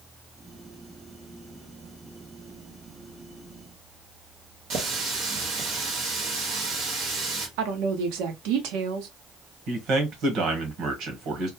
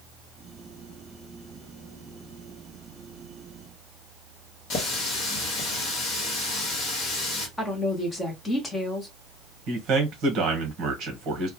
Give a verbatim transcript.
I don't know the exact details. He thanked the diamond merchant for his